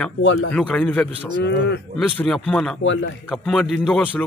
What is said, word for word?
wallahi no kra university so me study kuma na ka kuma di ndogo